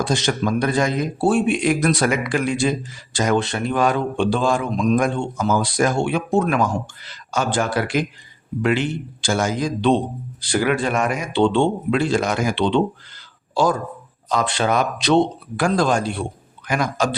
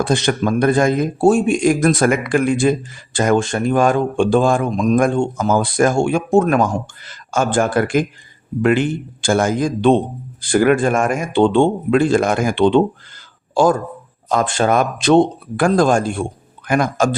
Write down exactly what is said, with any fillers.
ततश्चत मंदिर जाइए। कोई भी एक दिन सेलेक्ट कर लीजिए, चाहे वो शनिवार हो, बुधवार हो, मंगल हो, अमावस्या हो या पूर्णिमा हो। आप जा कर के बीड़ी जलाइए, दो सिगरेट जला रहे हैं तो दो, बीड़ी जला रहे हैं तो दो, और आप शराब जो गंध वाली हो, है ना, अब